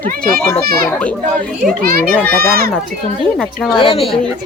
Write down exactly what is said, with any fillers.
Skip చేయకుండా చూడండి. మీకు ఈ వీడియో ఎంతగానో నచ్చుతుంది. నచ్చిన వారందరికీ